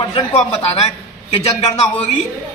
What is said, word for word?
president को हम बताना है कि जनगणना होगी